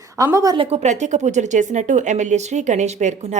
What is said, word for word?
అమ్మవార్లకు ప్రత్యేక పూజలు చేసినట్టు ఎమ్మెల్యే శ్రీ గణేష్ పేర్కొన్నారు.